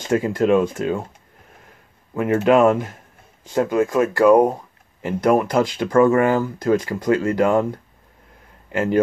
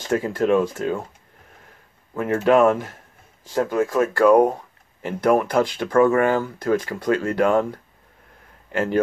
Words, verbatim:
sticking to those two. When you're done, simply click go and don't touch the program till it's completely done, and you'll